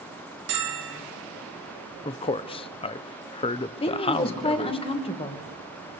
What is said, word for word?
Of course, I've heard of the Amy was quite uncomfortable.